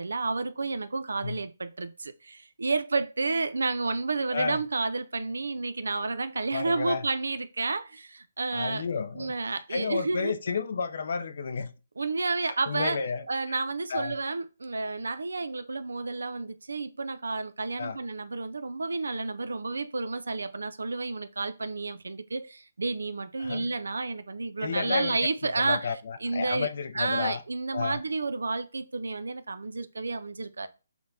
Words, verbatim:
இல்ல அவருக்கும் எனக்கும் காதல் ம். ஏற்பட்டுருச்சு. ஏற்பட்டு நாங்க ஒன்பது வருடம் ஆ. காதல் பண்ணி, இன்னைக்கு நான் அவர தான் கல்யாணமும் பாருங்களேன். பண்ணியிருக்கேன். ஆ ஐயோ! ந எ ஏங்க ஒரு பெரிய சினிமா பார்க்குற மாரி இருக்குதுங்க. உண்மையாவே அப்ப உண்மையிலேயே. அ நான் வந்து ஆ. சொல்லுவேன், ம் நெறைய எங்களுக்குள்ள மோதல்லாம் வந்துச்சு. இப்ப நான் க கல்யாணம் ஆ. பண்ண நபர் வந்து ரொம்பவே நல்ல நபர். ரொம்பவே பொறுமைசாலி. அப்ப நான் சொல்லுவேன் இவனுக்கு கால் பண்ணி என் ஃப்ரெண்டுக்கு, "டேய் நீ மட்டும் ஆஹ. இல்லன்னா, எனக்கு வந்து இவ்ளோ இல்லன்னா நல்ல இவரு லைஃப் ஆ கட்டியிருக்க மாட்டார்ல. இந்த ஆ அமைஞ்சிருக்காதுடா. இந்த ஆ. மாதிரி ஒரு வாழ்க்கை துணை வந்து எனக்கு அமைஞ்சிருக்கவே அமைஞ்சிருக்காது."